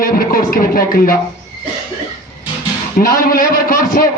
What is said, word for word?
labour codes కి వ్యతిరేకంగా నాలుగు లేబర్ కోడ్స్